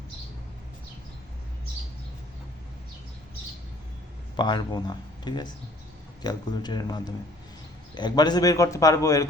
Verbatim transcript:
পারবো না, ঠিক আছে, ক্যালকুলেটরের মাধ্যমে একবার এসে বের করতে পারবো এরকম